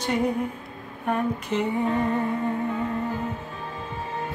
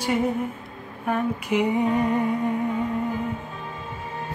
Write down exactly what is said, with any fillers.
않게